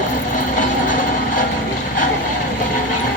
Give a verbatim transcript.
(no speech)